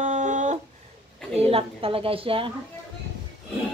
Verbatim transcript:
Ilak talaga siya.